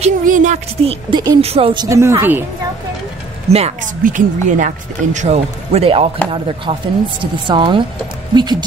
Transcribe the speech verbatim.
can reenact the, the intro to the movie. Max, we can reenact the intro where they all come out of their coffins to the song. We could